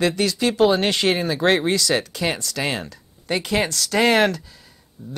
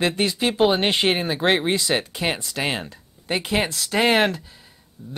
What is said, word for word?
that these people initiating the Great Reset can't stand. They can't stand